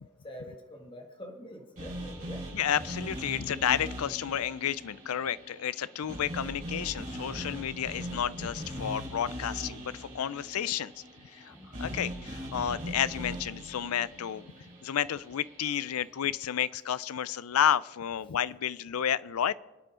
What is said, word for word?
Savage comeback or makes definitely, yeah. Yeah, absolutely. It's a direct customer engagement, correct. It's a two way communication. Social media is not just for broadcasting, but for conversations. Okay, uh, as you mentioned, Zomato. Zomato's witty uh, tweets makes customers laugh uh, while build loya- loyalty.